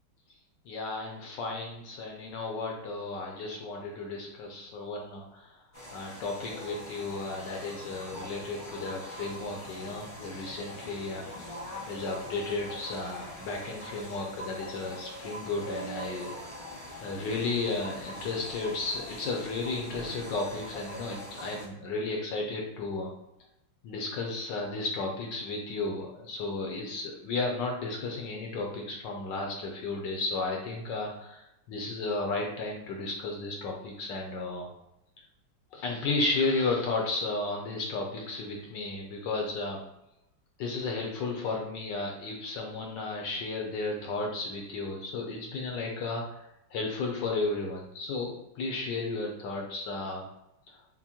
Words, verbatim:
Yeah, I'm fine. And you know what? Uh, I just wanted to discuss uh, one uh, uh, topic with you uh, that is uh, related to the framework. You know, the recently uh, is updated uh, backend framework that is a Spring Boot, and I uh, really uh, interested. It's, it's a really interesting topic, and you know, it, I'm really excited to. Uh, discuss uh, these topics with you. So is we are not discussing any topics from last a few days, so I think uh, this is the right time to discuss these topics, and uh, and please share your thoughts uh, on these topics with me, because uh, this is uh, helpful for me uh, if someone uh, share their thoughts with you, so it's been uh, like uh, helpful for everyone. So please share your thoughts uh,